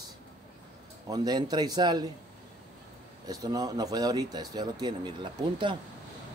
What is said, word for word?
donde entra y sale. Esto no, no fue de ahorita, esto ya lo tiene. Mire, la punta